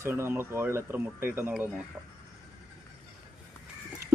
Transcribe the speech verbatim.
അതുകൊണ്ട് നമ്മൾ കോഴികൾ എത്ര മുട്ടയിട്ടെന്നുള്ളത് നോക്കാം.